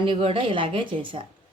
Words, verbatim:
అన్నీ కూడా ఇలాగే చేశా.